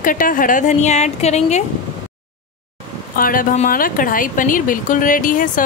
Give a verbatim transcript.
कटा हरा धनिया ऐड करेंगे और अब हमारा कढ़ाई पनीर बिल्कुल रेडी है।